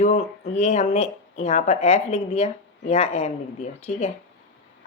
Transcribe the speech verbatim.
जो ये हमने यहाँ पर एफ लिख दिया, यहाँ एम लिख दिया, ठीक है।